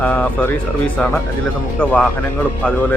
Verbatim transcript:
Ferry സർവീസാണ്. ഇതിൽ നമുക്ക് വാഹനങ്ങളും അതുപോലെ